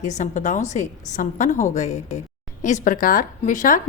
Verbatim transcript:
की संपदाओं से संपन्न हो गए। इस प्रकार विशाख